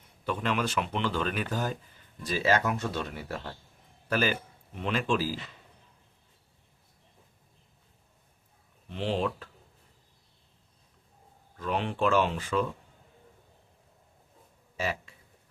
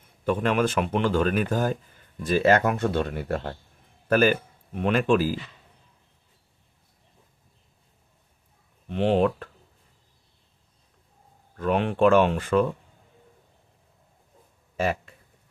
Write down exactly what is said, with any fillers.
তখনই আমাদের সম্পূর্ণ ধরে নিতে হয় যে এক অংশ ধরে নিতে হয়। তাহলে মনে করি মোট রং করা অংশ এক,